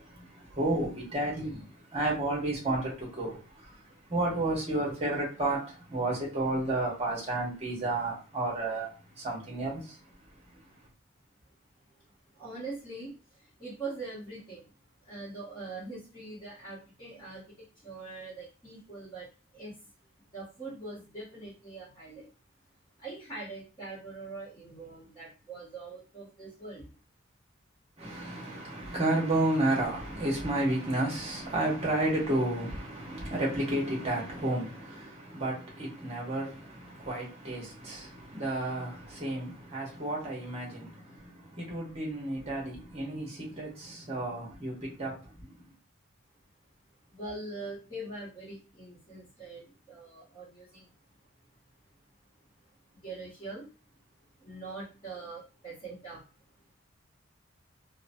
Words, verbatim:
Oh, Italy. I've always wanted to go. What was your favorite part? Was it all the pasta and pizza or uh, something else? Honestly, it was everything. Uh, the uh, history, the architect- architecture, the people, but yes, the food was definitely a highlight. I had a carbonara in Rome that was out of this world. Carbonara is my weakness. I've tried to replicate it at home, but it never quite tastes the same as what I imagined. It would be in Italy. Any secrets uh, you picked up? Well, uh, they were very insistent uh, on using Ganoshiel, not uh, placenta.